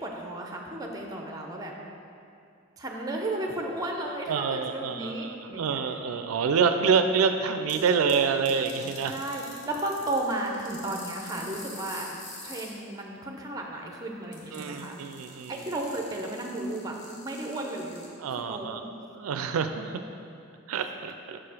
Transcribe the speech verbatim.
ปวดท้องอะค่ะ พูดกับตัวเองตลอดเวลาว่าแบบ "ฉันเลือกที่จะเป็นคนอ้วนเลย เอถ้าเกิดชีวิตอ นี้" อะไรๆ เออย่างเงี้ย อ ๆ อ๋อ เลือก เลือก เลือกทางนี้ได้เลย อะไรอย่างงี้นะ ใช่ แล้วพอโตมาถึงตอนเนี้ยค่ะ รู้สึกว่า trend มันค่อนข้างหลากหลายขึ้น อะไรอย่างงี้ อืใช่ไหมคะ ไอ้ม ๆ ๆ ที่เราเคยเป็นแล้วไปนั่งดูรูปอะ ไม่ได้อ้วนเลย อ๋อ คือโต